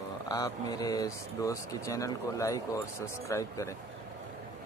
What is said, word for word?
आप मेरे इस दोस्त के चैनल को लाइक और सब्सक्राइब करें।